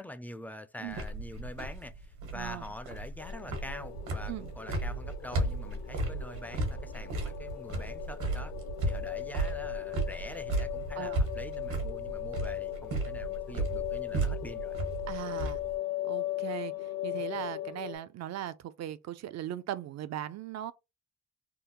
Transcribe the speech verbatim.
rất là nhiều xà nhiều nơi bán nè, và họ để giá rất là cao và ừ. gọi là cao hơn gấp đôi, nhưng mà mình thấy cái nơi bán là cái sàn của mấy cái người bán shop bên đó thì họ để giá đó là rẻ đây, thì giá cũng khá là hợp lý nên mình mua, nhưng mà mua về thì không thể nào mà sử dụng được, như là nó hết pin rồi. À, ok, như thế là cái này là nó là thuộc về câu chuyện là lương tâm của người bán, nó